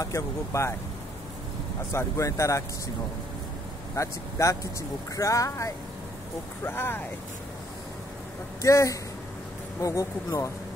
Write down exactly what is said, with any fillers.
Market will go buy. That's why they go enter that kitchen. Oh. That, that kitchen will cry. Will cry. Okay. We'll go cook now.